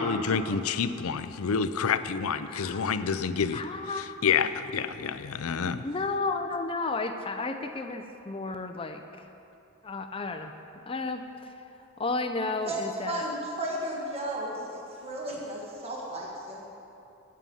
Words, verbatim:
Only drinking cheap wine, really crappy wine, because wine doesn't give you. Yeah, yeah, yeah, yeah. Uh, no, I don't know. I I think it was more like uh, I don't know. I don't know. All I know is that.